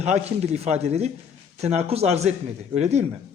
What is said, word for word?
hakimdir ifadeleri tenakuz arz etmedi. Öyle değil mi?